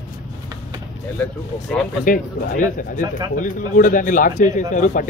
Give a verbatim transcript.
వెళ్ళచ్చు. పోలీసులు కూడా దాన్ని లాక్ చేసేసారు.